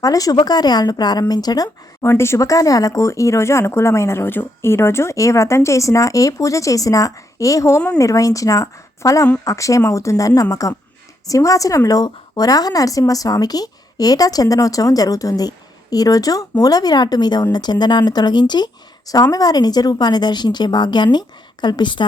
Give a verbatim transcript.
పలు శుభకార్యాలను ప్రారంభించడం వంటి శుభకార్యాలకు ఈరోజు అనుకూలమైన రోజు. ఈరోజు ఏ వ్రతం చేసినా, ఏ పూజ చేసినా, ఏ హోమం నిర్వహించినా ఫలం అక్షయమవుతుందని నమ్మకం. సింహాచలంలో వరాహ నరసింహస్వామికి ఏటా చందనోత్సవం జరుగుతుంది. ఈరోజు మూల విరాట్టు మీద ఉన్న చందనాన్ని తొలగించి స్వామివారి నిజ రూపాన్ని దర్శించే భాగ్యాన్ని కల్పిస్తారు.